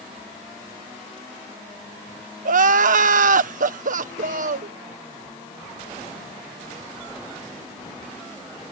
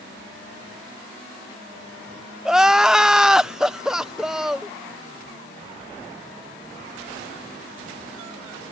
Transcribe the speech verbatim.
Oh!